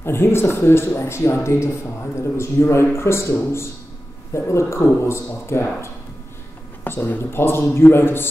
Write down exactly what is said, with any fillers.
And he was the first to actually identify that it was urate crystals that were the cause of gout. So the deposited urate